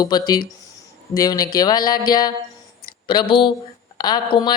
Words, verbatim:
પતિ દેવને કહેવા લાગ્યા, પ્રભુ આ કુમાર